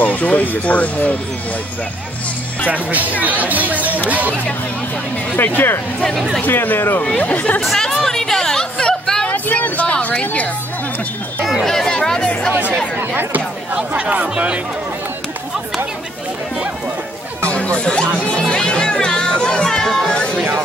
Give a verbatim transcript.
Oh, Joy's forehead is like that. Hey Karen, fan that over. That's what he does. Also, bouncing the ball right here. Come on, buddy. I'll sit here with you.